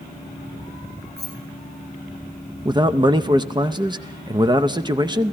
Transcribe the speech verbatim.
Without money for his classes, and without a situation,